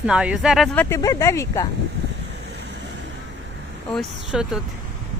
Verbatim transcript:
Знаю. Зараз в АТБ, да, Віка? Ось що тут.